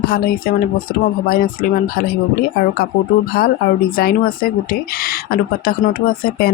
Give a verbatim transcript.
ভাল আহিছে মানে বস্তুটো মই ভবাই নাছিলোঁ ইমান ভাল আহিব বুলি আৰু কাপোৰটো ভাল আৰু ডিজাইনো আছে গোটেই দুপাট্টাখনতো আছে পেন